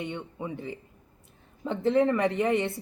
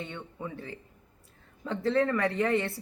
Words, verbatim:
ఉండిరి. మగ్దలేని మరియ యేసు